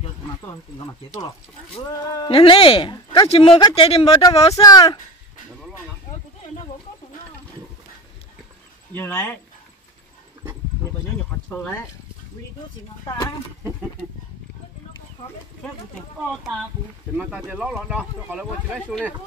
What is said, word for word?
nè nè các chị mua các chị đi mua cho bố sao giờ đấy bây giờ nhập khẩu đấy vì tôi chỉ nói ta cái gì ta cũng chỉ nói ta chỉ lo lo đó, tôi hỏi là tôi chỉ lấy số này.